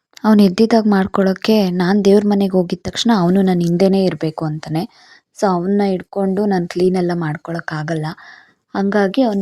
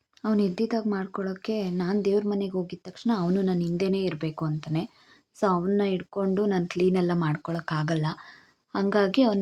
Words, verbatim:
ಅವ್ನು ಎದ್ದಿದಾಗ ಮಾಡ್ಕೊಳೋಕ್ಕೆ ನಾನು ದೇವ್ರ ಮನೆಗೆ ಹೋಗಿದ ತಕ್ಷಣ ಅವನು ನನ್ನ ಹಿಂದೆನೇ ಇರಬೇಕು ಅಂತಾನೆ. ಸೊ ಅವನ್ನ ಹಿಡ್ಕೊಂಡು ನಾನು ಕ್ಲೀನೆಲ್ಲ ಮಾಡ್ಕೊಳಕ್ಕಾಗಲ್ಲ. ಹಂಗಾಗಿ ಅವ್ನು